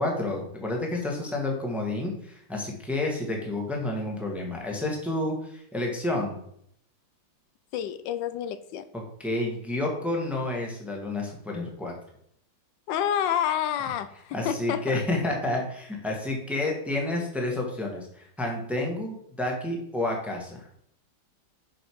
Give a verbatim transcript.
Cuatro. Recuérdate que estás usando el comodín, así que si te equivocas no hay ningún problema. Esa es tu elección. Sí, esa es mi elección. Ok, Gyoko no es la luna superior cuatro. ¡Ah! Así que, así que tienes tres opciones: Hantengu, Daki o Akasa.